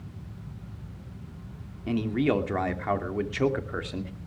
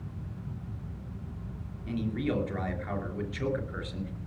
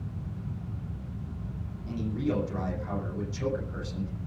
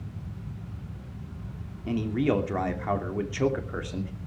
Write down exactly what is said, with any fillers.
Any real dry powder would choke a person.